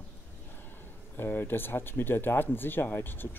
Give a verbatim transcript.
Das hat mit der Datensicherheit zu